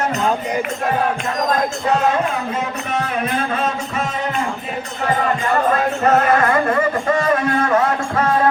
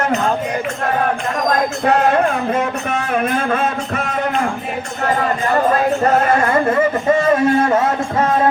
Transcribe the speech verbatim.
हमके तुकाराम जगवाई तुकाराम हो तुकाराम भा तुकाराम हमके तुकाराम जगवाई तुकाराम हो तुकाराम भा तुकाराम